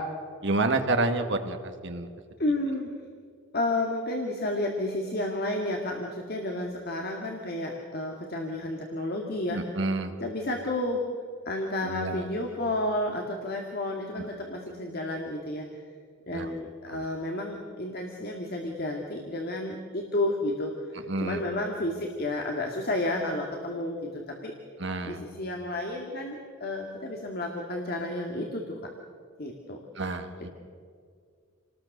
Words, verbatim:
Gimana caranya buat ngatasin kesedihan? Mmm, eee, mungkin bisa lihat di sisi yang lain ya, Kak. Maksudnya dengan sekarang kan kayak, eee, kecanggihan teknologi ya, Mhm. kita bisa tuh antara Iya. video call atau telepon itu kan tetap masih sejalan gitu ya. Dan, Iya. eee, memang intensinya bisa diganti dengan itu gitu. Cuman Mhm. memang fisik ya agak susah ya kalau ketemu gitu. Tapi di Nah. sisi yang lain kan, eee, kita bisa melakukan cara yang itu tuh, Kak, gitu. Nah, iya.